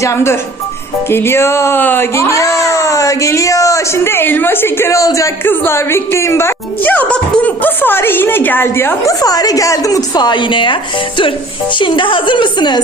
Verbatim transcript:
Cam dur. Geliyor, geliyor, geliyor. Şimdi elma şekeri olacak kızlar. Bekleyin bak. Ya bak bu, bu fare yine geldi ya. Bu fare geldi mutfağa yine ya. Dur. Şimdi hazır mısınız?